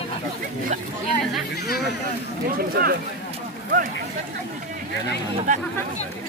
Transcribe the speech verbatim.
Yan na.